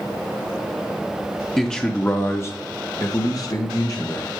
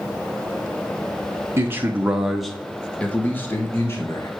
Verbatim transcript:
It should rise at least an inch and a half.